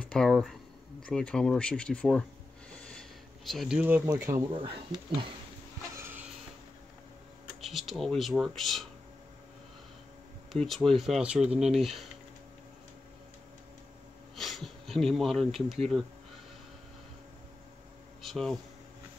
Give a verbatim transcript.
power for the Commodore sixty-four. So I do love my Commodore. Just always works. Boots way faster than any any modern computer. So